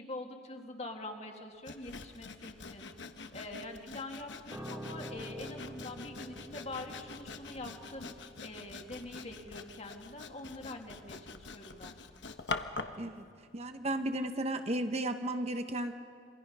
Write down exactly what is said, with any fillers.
Oldukça hızlı davranmaya çalışıyorum yetişmesi için. Ee, yani plan yapmıyorum ama e, en azından bir gün içinde bari şunu şunu yaptım e, demeyi bekliyorum kendimden. Onları halletmeye çalışıyorum ben. Evet. Yani ben bir de mesela evde yapmam gereken